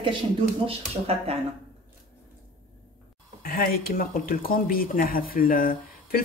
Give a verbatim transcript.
كاش ندوزنو الشخشوخه تاعنا. ها هي كما قلت لكم بيتناها في